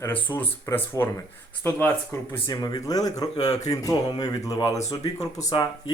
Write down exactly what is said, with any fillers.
ресурс прес-форми. сто двадцять корпусів ми відлили, крім того, ми відливали собі корпуса.